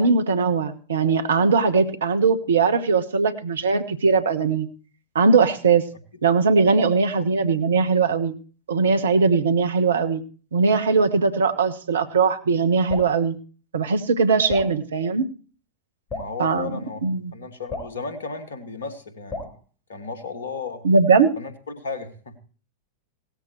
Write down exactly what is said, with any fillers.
متنوع، يعني عنده حاجات عنده بيعرف يوصّل لك مشاعر كتيرة بأغانيه، عنده إحساس، لو مثلًا بيغني أغنية حزينة بيغنيها حلوة أوي، أغنية سعيدة بيغنيها حلوة أوي، أغنية حلوة كده ترقّص في الأفراح بيغنيها حلوة أوي، فباحسّه كده شامل فاهم؟ ما ف هو فعلا هو إمم. فنان شامل، وزمان كمان كان بيمثل يعني، كان ما شاء الله ده بجد؟ فنان في كل حاجة.